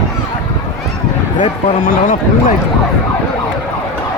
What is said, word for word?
great போகிற மண்டபம்லாம் ஃபுல்லாகிட்டு